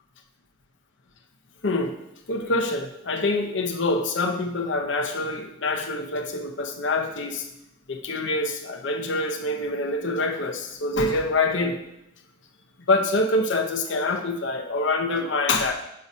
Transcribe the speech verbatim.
Hmm. Good question. I think it's both. Some people have naturally naturally flexible personalities. They're curious, adventurous, maybe even a little reckless, so they jump right in. But circumstances can amplify or undermine that.